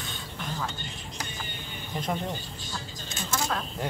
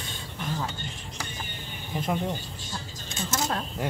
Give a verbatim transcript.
아, 안 돼. 괜찮아요. 괜찮아요? 네.